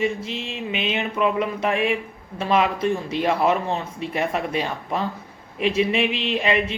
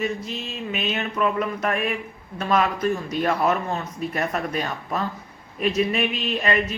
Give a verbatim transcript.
ਵੀਰ ਜੀ main problem ਤਾਂ ਇਹ ਦਿਮਾਗ ਤੋਂ ਹੀ ਹੁੰਦੀ ਆ, ਹਾਰਮੋਨਸ ਦੀ ਕਹਿ ਸਕਦੇ ਹਾਂ ਆਪਾਂ। ਇਹ ਜਿੰਨੇ ਵੀ ਐਲ ਜੀ